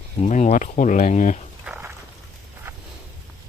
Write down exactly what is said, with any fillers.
แม่งวัดโคตรแรงเลย